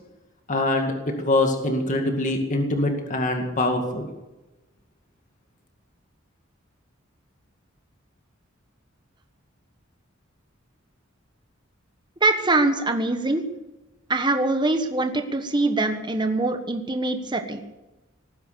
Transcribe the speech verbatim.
and it was incredibly intimate and powerful. That sounds amazing. I have always wanted to see them in a more intimate setting.